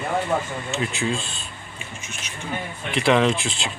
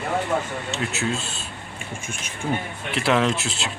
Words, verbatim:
üç yüz üç yüz çıktı mı? iki tane üç yüz çıktı.